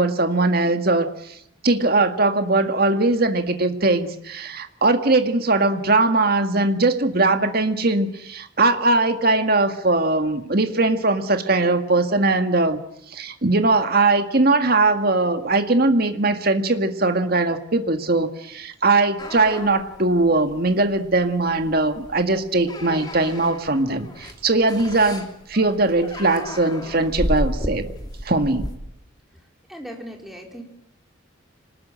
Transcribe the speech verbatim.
for someone else, or take, uh, talk about always the negative things, or creating sort of dramas and just to grab attention. I, I kind of um, refrain from such kind of person, and uh, you know I cannot have uh, I cannot make my friendship with certain kind of people. So I try not to uh, mingle with them, and uh, I just take my time out from them. So yeah, these are few of the red flags in friendship, I would say, for me. Yeah, definitely. I think